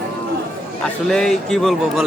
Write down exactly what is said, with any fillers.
আসলে কি বলবো বল